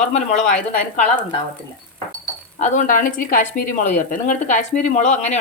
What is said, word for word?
Normal മുളകായതുകൊണ്ട് അതിന് colour ഉണ്ടാവത്തില്ല. അതുകൊണ്ടാണ് ഇച്ചിരി കാശ്മീരി മുളക് ചേർത്തത്. നിങ്ങളുടെ കാശ്മീരി മുളക് അങ്ങനെ